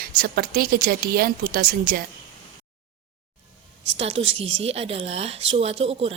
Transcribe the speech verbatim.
seperti kejadian buta senja. Status gizi adalah suatu ukuran